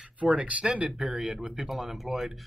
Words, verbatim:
for an extended period with people unemployed,